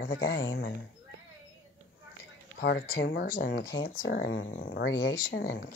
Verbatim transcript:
the game, and part of tumors and cancer and radiation and